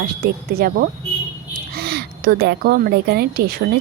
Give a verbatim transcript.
দেখতে যাব। তো দেখো আমরা এখানে স্টেশনে